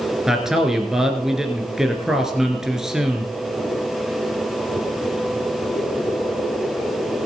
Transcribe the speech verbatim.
I tell you, bud, we didn't get across none too soon.